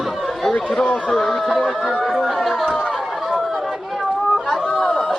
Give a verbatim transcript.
여기 들어왔어요. 여기 들어왔어요. 들어왔어요.